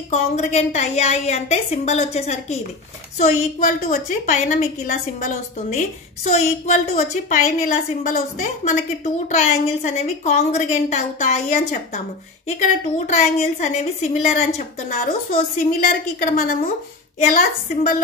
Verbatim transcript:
Congruent అయ్యాయి అంటే symbol వచ్చేసరికి ఇది. సో ఈక్వల్ టు వచ్చి పైన మీకు ఇలా సింబల్ వస్తుంది. సో ఈక్వల్ టు వచ్చి పైన ఇలా సింబల్ వస్తే మనకి టూ ట్రయాంగిల్స్ అనేవి కాంగ్రిగెంట్ అవుతాయి అని చెప్తాము. ఇక్కడ టూ ట్రయాంగిల్స్ అనేవి సిమిలర్ అని చెప్తున్నారు. సో సిమిలర్ కి ఇక్కడ మనము ఎలా సింబల్